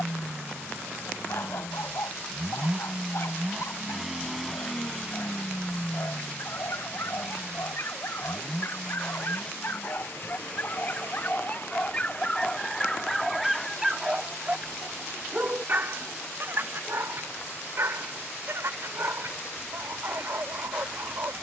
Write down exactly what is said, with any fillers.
(no speech)